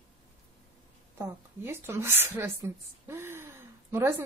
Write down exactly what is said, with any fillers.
Так, есть у нас разница? Ну, разница